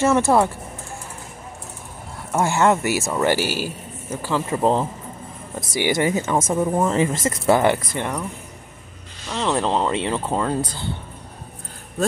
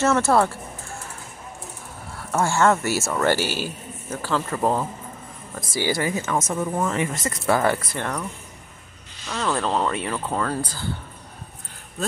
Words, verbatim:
Pajama talk. I have these already. They're comfortable. Let's see, is there anything else I would want? I mean, for six bucks, you know? I really don't want to wear unicorns.